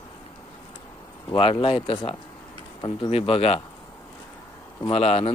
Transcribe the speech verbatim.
वाढला आहे तसा, पण तुम्ही बघा, तुम्हाला आनंद